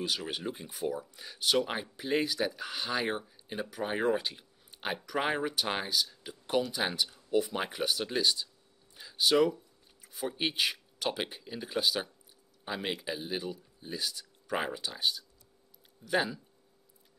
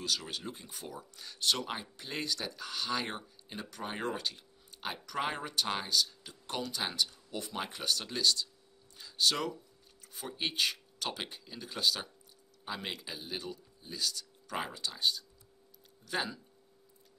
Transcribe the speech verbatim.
user is looking for. So I place that higher in a priority. I prioritize the content of my clustered list. So for each topic in the cluster, I make a little list prioritized. Then